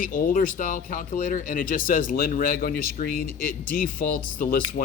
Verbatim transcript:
the older style calculator and it just says Linreg on your screen, it defaults to list one